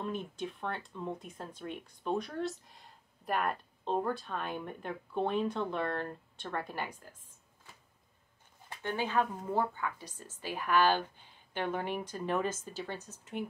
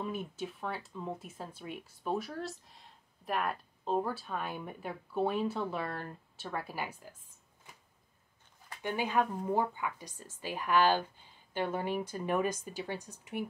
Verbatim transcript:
many different multisensory exposures that over time they're going to learn to recognize this. Then they have more practices. They have, they're learning to notice the differences between